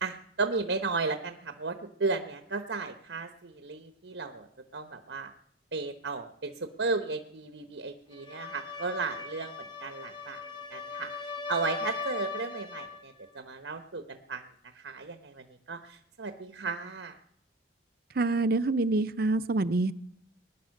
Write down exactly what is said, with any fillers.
อะ ก็มีไม่น้อยแล้วกันค่ะ เพราะว่าทุกเดือนเนี้ยก็จ่ายค่าซีรีส์ที่เราอะจะต้องแบบว่าเพย์ต่อเป็นซูเปอร์ VIP VVIP เนี่ยค่ะ ก็หลายเรื่องเหมือนกัน หลายบาทเหมือนกันค่ะ เอาไว้ถ้าเจอเรื่องใหม่ ๆ เนี่ย เดี๋ยวจะมาเล่าสู่กันฟังอีกนะคะ ยังไงวันนี้ก็สวัสดีค่ะ ค่ะ ด้วยความยินดีค่ะ สวัสดี